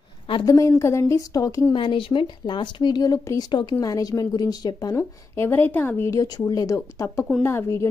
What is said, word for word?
అర్థమైంది కదండి stacking management. Last వీడియోలో ప్రీ స్టాకింగ్ మేనేజ్మెంట్ గురించి చెప్పాను. ఎవరైతే ఆ వీడియో చూడలేదో తప్పకుండా ఆ వీడియో